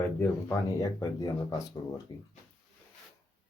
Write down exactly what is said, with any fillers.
Pipe দিয়ে পানি এক পাইপ দিয়ে আমরা কাজ করবো আর কি।